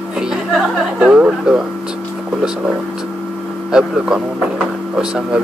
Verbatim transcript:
في كل وقت في كل صلوات قبل قانون الإيمان وسمى